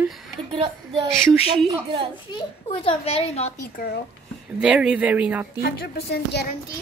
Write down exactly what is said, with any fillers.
The girl, the Sushi. Sushi, who is a very naughty girl. Very, very naughty. one hundred percent guarantee.